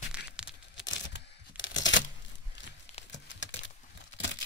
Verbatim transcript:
(no speech)